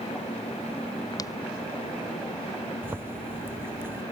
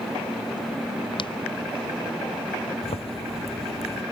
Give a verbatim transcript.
(no speech)